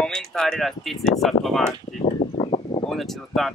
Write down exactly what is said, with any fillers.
aumentare l'altezza del salto avanti. Honda C ottanta